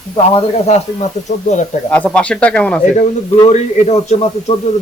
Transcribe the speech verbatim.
কিন্তু আমাদের কাছে আসছে মাত্র চোদ্দ হাজার টাকা। আচ্ছা পাশেরটা কেমন আছে? এটা কিন্তু গ্লোরি, এটা হচ্ছে মাত্র চোদ্দ হাজার